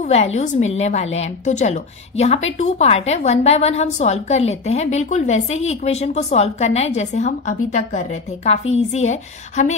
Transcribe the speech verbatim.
Values मिलने वाले हैं। तो चलो यहाँ पे टू पार्ट है, वन बाय वन हम सॉल्व कर लेते हैं। बिल्कुल वैसे ही इक्वेशन को सॉल्व करना है जैसे हम अभी तक कर रहे थे, काफी इजी है। हमें